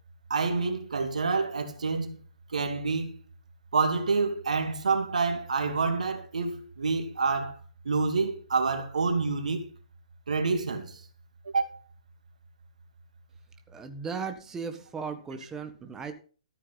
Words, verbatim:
I mean, cultural exchange can be positive, and sometimes I wonder if we are losing our own unique traditions. Uh, that's a far question. I